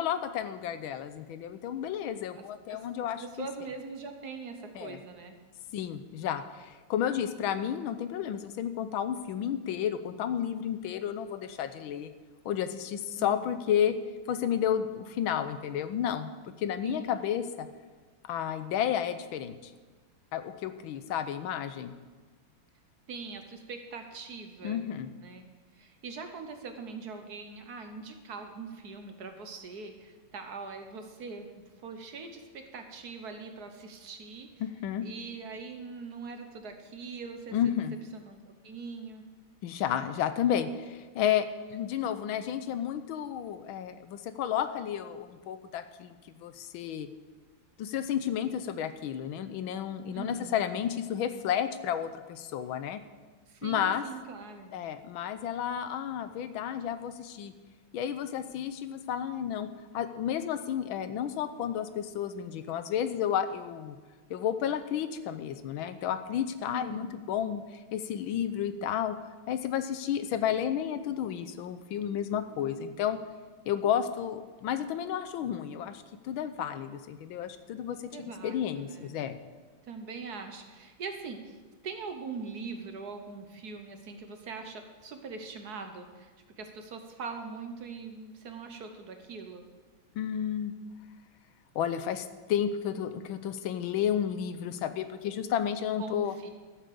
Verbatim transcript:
coloco até no lugar delas, entendeu? Então, beleza, eu vou até onde eu acho que... As pessoas mesmo já têm essa coisa, é. né? Sim, já. Como eu disse, pra mim não tem problema. Se você me contar um filme inteiro, contar um livro inteiro, eu não vou deixar de ler ou de assistir só porque você me deu o final, entendeu? Não, porque na minha cabeça a ideia é diferente. O que eu crio, sabe? A imagem. Sim, a sua expectativa, uhum. né? E já aconteceu também de alguém ah, indicar algum filme pra você, tal, aí você foi cheio de expectativa ali pra assistir, uhum. e aí não era tudo aquilo, você uhum. se decepcionou um pouquinho. Já, já também. É, de novo, né, gente, é muito... É, você coloca ali um pouco daquilo que você... do seu sentimento sobre aquilo, né? E não, e não necessariamente isso reflete para outra pessoa, né? Sim, mas, claro. é, mas ela, ah, verdade, já vou assistir. E aí você assiste e você fala, ah, não. Mesmo assim, é, não só quando as pessoas me indicam, às vezes eu, eu, eu vou pela crítica mesmo, né? Então a crítica, ah, é muito bom esse livro e tal. Aí você vai assistir, você vai ler, nem é tudo isso, o filme, mesma coisa. Então, eu gosto, mas eu também não acho ruim, eu acho que tudo é válido, você entendeu? Eu acho que tudo você tinha experiências, é. Também acho. E assim, tem algum livro ou algum filme assim que você acha superestimado? Tipo, que as pessoas falam muito e você não achou tudo aquilo? Hum, olha, faz tempo que eu, tô, que eu tô sem ler um livro, sabe? Porque justamente eu não tô...